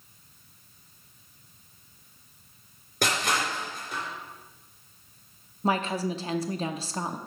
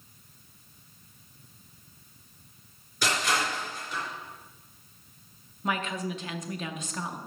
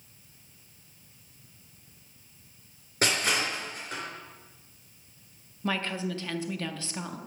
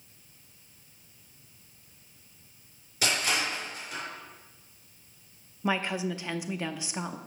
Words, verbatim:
My cousin attends me down to Scotland.